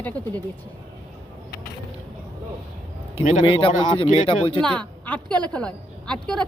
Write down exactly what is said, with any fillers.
এটাকে তুলে দিয়েছে। কিন্তু মেয়েটা বলছে যে মেয়েটা বলছে যে আটকে লেখা লয়, আটকে